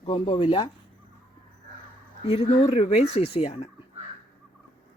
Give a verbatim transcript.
Combo വില ഇരുന്നൂറ് രൂപയും സി സിയാണ്.